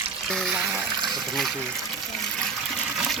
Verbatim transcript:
Lahat.